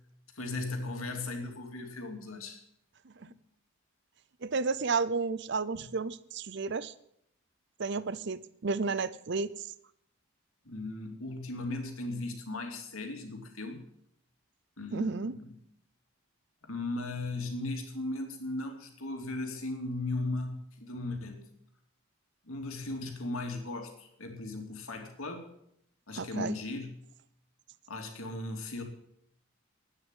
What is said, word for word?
Depois desta conversa ainda vou ver filmes hoje. E tens assim alguns, alguns filmes que te sugiras que tenham aparecido, mesmo na Netflix? Hum, ultimamente tenho visto mais séries do que filme. Hum. Uhum. Mas neste momento não estou a ver assim nenhuma de momento. Um dos filmes que eu mais gosto é, por exemplo, o Fight Club. Acho que é Ok. muito giro. Acho que é um filme